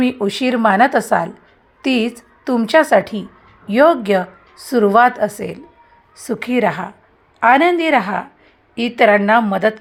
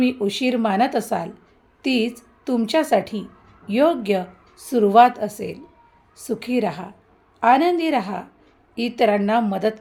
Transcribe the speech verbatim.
तुम्ही उशीर मानत असाल तीच तुमच्यासाठी योग्य सुरुवात असेल. सुखी रहा, आनंदी रहा, इतरांना मदत